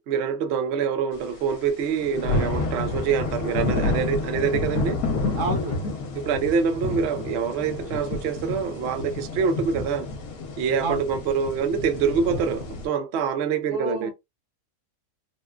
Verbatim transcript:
మీరన్నట్టు దొంగలు ఎవరో ఉంటారు. ఫోన్ పెట్టి నాకు అమౌంట్ ట్రాన్స్‌ఫర్ చేయి అంటారు. మీరన్నది అదే అనేది అదే కదండీ! అవును. ఇప్పుడు అనేదన్నప్పుడు మీరు ఎవరైతే ట్రాన్స్‌ఫర్ చేస్తారో వాళ్ళ హిస్టరీ ఉంటుంది కదా! ఏ అమౌంట్ అవును. పంపారో ఇవన్నీ తె దొరికిపోతారు. మొత్తం అంతా ఆన్‌లైన్ అయిపోయింది కదండీ!